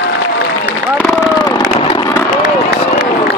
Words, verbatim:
Bravo!